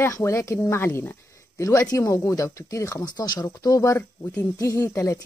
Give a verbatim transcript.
ولكن ما علينا. دلوقتي موجودة وبتبتدي خمستاشر أكتوبر وتنتهي تلاتين